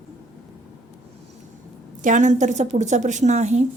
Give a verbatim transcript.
त्यानंतरचा पुढचा प्रश्न आहे,